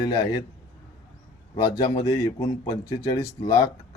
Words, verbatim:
आहेत. राज्यामध्ये एकूण पंचेचाळीस लाख